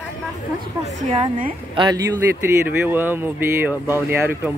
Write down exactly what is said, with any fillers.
Bastante passear, né? Ali o letreiro, eu amo ver o Balneário Camboriú.